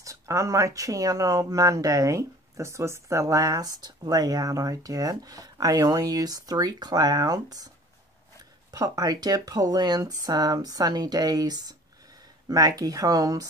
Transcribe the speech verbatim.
on my channel Monday. This was the last layout I did. I only used three clouds. I did pull in some Sunny Days Maggie Holmes